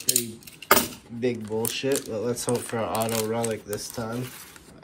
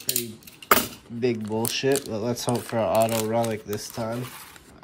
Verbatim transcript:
pretty big bullshit, but let's hope for an auto relic this time.